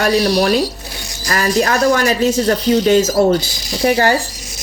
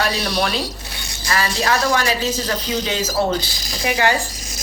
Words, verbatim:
early in the morning, and the other one at least is a few days old. Okay guys,